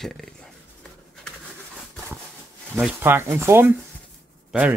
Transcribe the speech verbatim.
Okay. Nice packing form. Very